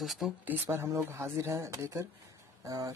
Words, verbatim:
दोस्तों इस बार हम लोग हाजिर हैं लेकर